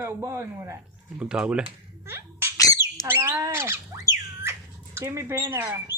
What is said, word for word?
อุเบอร์หมดอ่ะมึงต่อกูเลยอะไรกินไม่เป็นอ่ะ